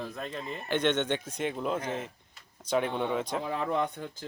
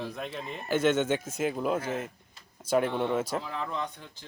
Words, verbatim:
জায়গা নিয়ে এই যে যে দেখতেছি এগুলো যে চারিগুলো রয়েছে। আমার আরো আছে হচ্ছে